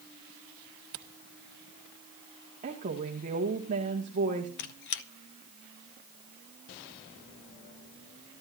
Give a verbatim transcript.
echoing the old man's voice.